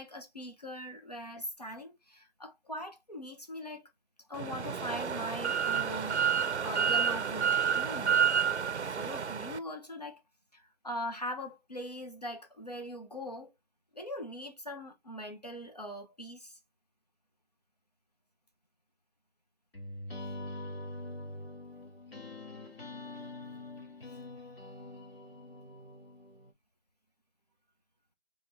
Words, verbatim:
like a speaker were standing uh, quietly makes me like uh, want to find my own uh, yellow room. So do you also like uh, have a place like where you go when you need some mental uh, peace?